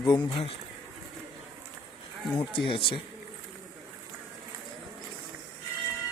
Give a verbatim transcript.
ব্রহ্মার মূর্তি আছে।